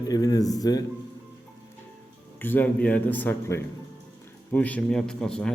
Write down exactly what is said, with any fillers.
evinizde güzel bir yerde saklayın. Bu işlemi yaptıktan sonra